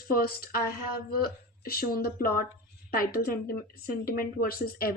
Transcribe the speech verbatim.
First, I have uh, shown the plot, title, senti- sentiment versus